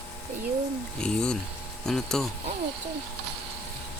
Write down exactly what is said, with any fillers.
Ayun. Ayun. Ano to? Ano to?